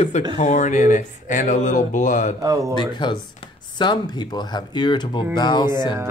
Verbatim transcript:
with the corn in it and a little blood. Oh, Lord. Because some people have irritable bowel yeah. syndrome.